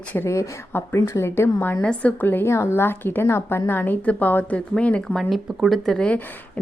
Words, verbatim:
வச்சிரு அப்படின்னு சொல்லிட்டு மனசுக்குள்ளேயே அல்லாஹ் கிட்ட நான் பண்ண அனைத்து பாவத்துக்குமே எனக்கு மன்னிப்பு கொடுத்துரு,